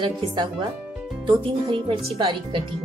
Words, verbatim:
अदरक घिसा हुआ, दो तीन हरी मिर्ची बारीक कटी